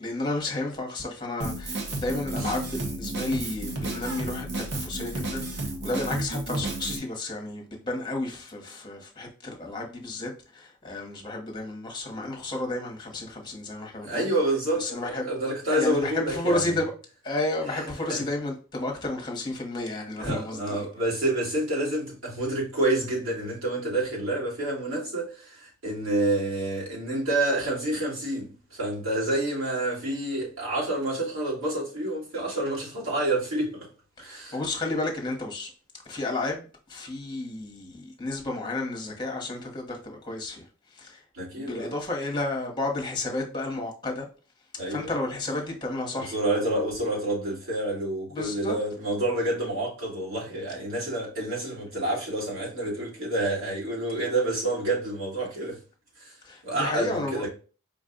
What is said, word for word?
لان انا مش هينفع اخسر. فانا دايما الالعاب بالنسبه لي بتنمي روح التنافسيه جدا، وده بينعكس حتى على شخصيتي، بس يعني بتبان قوي في في في حته الالعاب دي بالذات. آه، مش بحب دايما اخسر، مع ان الخساره دايما خمسين خمسين زي ما احنا بنقول. ايوه بالظبط، بس انا بحب ده اللي كنت عايز يعني اقوله. بحب فرصي تبقى ايوه بحب فرصي دايما تبقى اكتر من خمسين في المية، يعني لو فاهم قصدي اه ايه. بس بس انت لازم تبقى مدرك كويس جدا ان انت وانت داخل لعبه فيها منافسه، ان ان انت خمسين خمسين. فانت زي ما في عشر ماتشات هتتبسط فيهم، في عشر ماتشات هتعيط فيهم. وبص خلي بالك ان انت بص في العاب في نسبه معينه من الذكاء عشان انت تقدر تبقى كويس فيها، اكيد اه. بالاضافه الى بعض الحسابات بقى المعقده. فانت ايوه، لو الحسابات دي بتعملها صح وسرعة ر- وسرعة رد الفعل وكل بالظبط. ده، الموضوع بجد معقد والله. يعني الناس اللي الناس اللي ما بتلعبش لو سمعتنا بتقول كده هيقولوا ايه ده، بس هو بجد الموضوع كده دي وأعقد حقيقه. من انا كده.